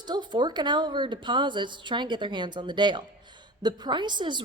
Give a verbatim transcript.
still forking out over deposits to try and get their hands on the Dale. The price is